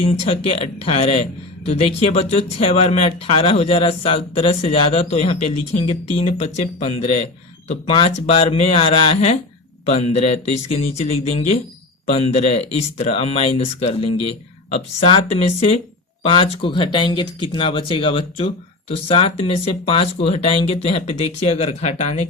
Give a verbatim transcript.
तीन छक्के अट्ठारह। तो देखिए बच्चों छह बार में अट्ठारह हो जा रहा है सत्रह से ज्यादा, तो यहाँ पे लिखेंगे तीन पचे पंद्रह। तो पांच बार में आ रहा है पंद्रह, तो इसके नीचे लिख देंगे पंद्रह इस तरह। अब माइनस कर लेंगे। अब सात में से पांच को घटाएंगे तो कितना बचेगा बच्चों, तो सात में से पांच को घटाएंगे तो यहाँ पे देखिए अगर घटाने